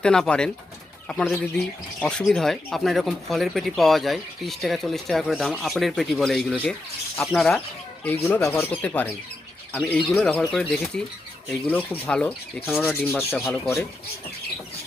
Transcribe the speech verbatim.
করতে না পারেন, আপনাদের যদি অসুবিধা হয়, আপনার এরকম ফলের পেটি পাওয়া যায় তিরিশ টাকা চল্লিশ টাকা করে দাম, আপেলের পেটি বলে এইগুলোকে, আপনারা এইগুলো ব্যবহার করতে পারেন। আমি এইগুলো ব্যবহার করে দেখেছি, এইগুলো খুব ভালো, এখানে ওরা ডিম বাচ্চা ভালো করে।